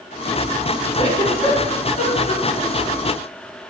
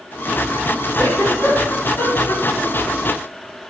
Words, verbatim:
(no speech)